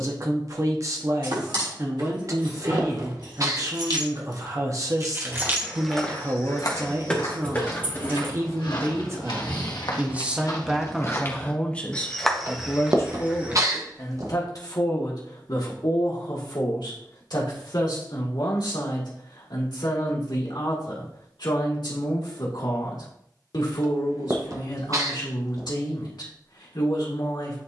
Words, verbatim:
was a complete slave and went in feeding and changing of her sister, who made her work day and night and even beat her. He sank back on her haunches, but lurched forward and tugged forward with all her force, tugged first on one side and then on the other, trying to move the card. Before rules played, I shall redeem it. It was my